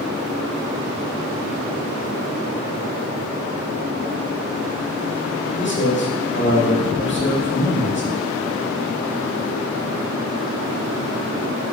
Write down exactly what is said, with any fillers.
This was uh, observed from